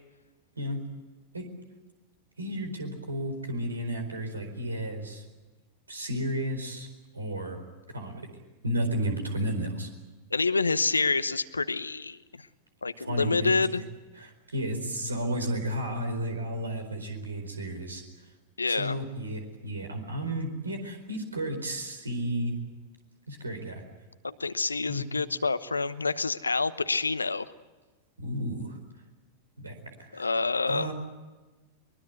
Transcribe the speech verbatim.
You know, he, he's your typical comedian actor. He's like, he has serious or comedy. Nothing in between, nothing else. And even his serious is pretty, like, funny, limited. Yeah, it's always like, ha, ah, like, I'll laugh at you being serious. Yeah. So, yeah, yeah, I'm, I'm, yeah, he's great. C, he's a great guy. I think C is a good spot for him. Next is Al Pacino. Ooh. Uh, uh,